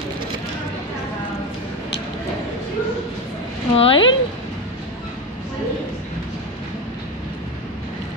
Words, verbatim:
Oil?